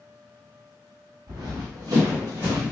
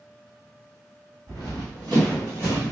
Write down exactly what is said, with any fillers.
(no speech)